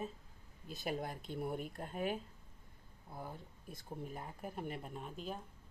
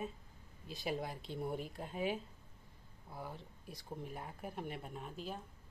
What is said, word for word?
ये शलवार की मोहरी का है और इसको मिलाकर हमने बना दिया।